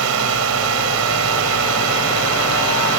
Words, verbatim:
(no speech)